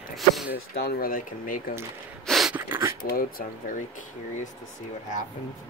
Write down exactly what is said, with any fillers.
taking this down where they can make them explode, so I'm very curious to see what happens.